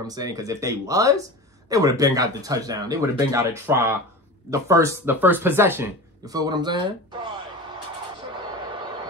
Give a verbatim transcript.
I'm saying? Because if they was, they would have been got the touchdown. They would have been got to try the first, the first possession. You feel what I'm saying?